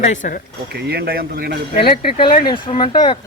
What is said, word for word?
Sir. Okay, E and I ಅಂತಂದ್ರೆ ಏನಾಗುತ್ತೆ? Electrical and instrument